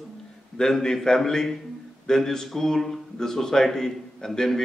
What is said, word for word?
then the family, then the school, the society, and then we